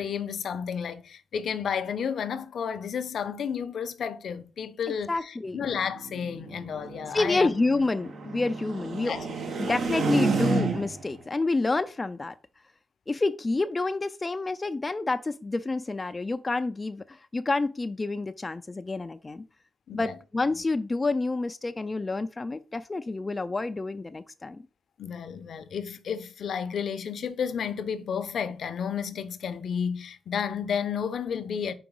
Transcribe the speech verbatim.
framed something like we can buy the new one. Of course, this is something new perspective. People, you know, Exactly. lack saying and all. Yeah, See, we I are human. We are human. We definitely do mistakes and we learn from that. If we keep doing the same mistake, then that's a s- different scenario. You can't give you can't keep giving the chances again and again. But that once you do a new mistake and you learn from it, definitely you will avoid doing the next time. well, well, if if like relationship is meant to be perfect and no mistakes can be done, then no one will be at